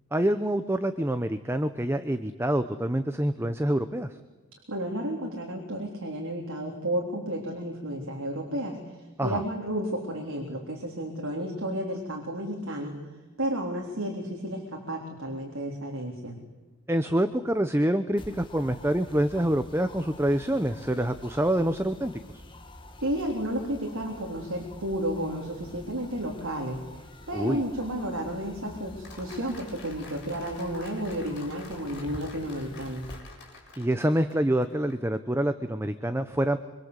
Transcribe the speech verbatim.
¿Hay algún autor latinoamericano que haya evitado totalmente esas influencias europeas? Bueno, es raro encontrar autores que hayan evitado por completo las influencias europeas. Mira Ajá. Juan Rulfo, por ejemplo, que se centró en historias del campo mexicano, pero aún así es difícil escapar totalmente de esa herencia. En su época recibieron críticas por mezclar influencias europeas con sus tradiciones. Se les acusaba de no ser auténticos. Sí, algunos lo criticaron por no ser puros o lo suficientemente locales, pero Uy. muchos valoraron esa fu- fusión porque permitió crear algo nuevo y original como el vino latinoamericano. Y esa mezcla ayudó a que la literatura latinoamericana fuera